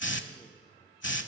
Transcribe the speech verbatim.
(no speech)